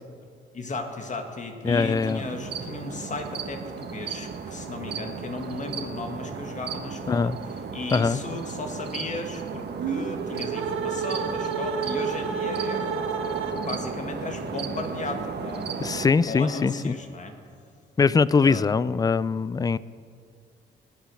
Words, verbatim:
Exato, exato. E, yeah, e yeah, tinha, yeah. tinha um site até português, se não me engano, que eu não me lembro o nome, mas que eu jogava na escola. Uh-huh. E uh-huh. isso só sabias porque tinhas a informação da escola e hoje em dia é, basicamente és bombardeado com, sim, com sim, sim, sim. Não é? Mesmo na televisão, um, em